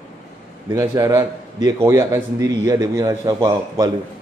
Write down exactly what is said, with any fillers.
Dengan syarat dia koyakkan sendiri ya, dia punya syafah kepala.